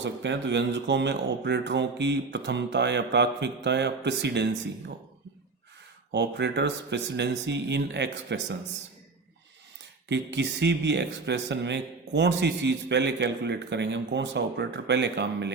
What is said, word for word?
सकते हैं। तो व्यंजकों में ऑपरेटरों की प्रथमता या प्राथमिकता या प्रेसिडेंसी, ऑपरेटर्स प्रेसिडेंसी इन एक्सप्रेशंस, कि किसी भी एक्सप्रेशन में कौन सी चीज पहले कैलकुलेट करेंगे हम, कौन सा ऑपरेटर पहले काम में लेंगे।